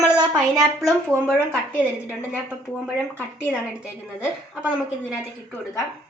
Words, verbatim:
നമ്മളിതാ പൈനാപ്പിളും പൂവമ്പഴവും കട്ട് ചെയ്തെടുത്തിട്ടുണ്ട്. ഞാൻ ഇപ്പോൾ പൂവമ്പഴം കട്ട് ചെയ്താണ് എടുത്തേക്കുന്നത്. അപ്പോൾ നമുക്ക് ഇതിനകത്തേക്ക് ഇട്ട് കൊടുക്കാം.